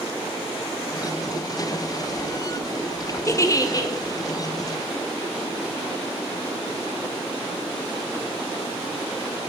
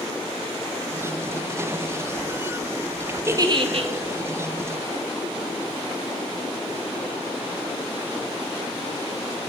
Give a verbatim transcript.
(no speech)